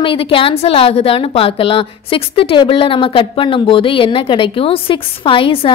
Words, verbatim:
நம்ம இது கேன்சல் ஆகுதான்னு பார்க்கலாம். சிக்ஸ்த் டேபிள்ல நம்ம கட் பண்ணும்போது என்ன கிடைக்கும்? Six five